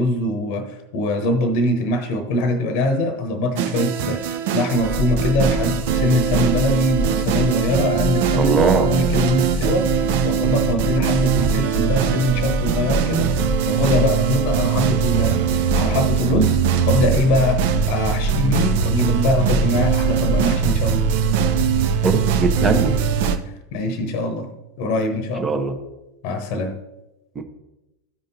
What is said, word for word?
رز و- واظبط دنيا المحشي وكل حاجه تبقى جاهزه، اظبط لي شويه لحمه مفرومه كده، سنه سمنه بلدي بصلايه صغيره، اقلب الله كده سوا، واظبطها واديها حبه الفلفل بقى، سنه شطه صغيره كده، واخدها بقى احطها على حبه ال- على حبه الرز، وابدا ايه بقى احشيه بيه، واجيب بقى واخد معاه احلى طبق محشي ان شاء الله. بص جدا. ماشي ان شاء الله، قريب ان شاء ان الله. شاء الله. مع السلامه.